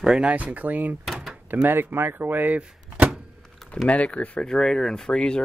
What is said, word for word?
Very nice and clean. Dometic microwave, Dometic refrigerator and freezer.